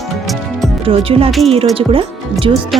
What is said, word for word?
రోజులాగే ఈరోజు కూడా జ్యూస్